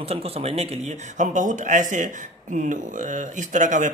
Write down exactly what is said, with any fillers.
को समझने के लिए हम बहुत ऐसे इस तरह का